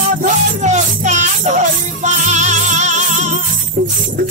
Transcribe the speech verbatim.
ধরো কাল হইবা